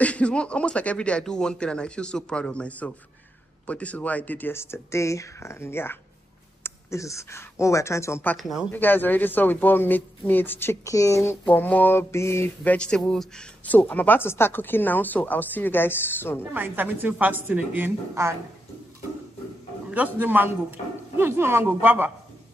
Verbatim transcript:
it's almost like every day I do one thing and I feel so proud of myself. But this is what I did yesterday, and yeah, this is what we're trying to unpack now. You guys already saw we bought meat, meat, chicken, more beef, vegetables. So I'm about to start cooking now, so I'll see you guys soon. My intermittent fasting again, and I'm just doing mango. No, it's not mango, guava.